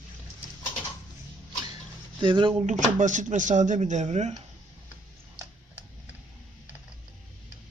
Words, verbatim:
Devre oldukça basit ve sade bir devre.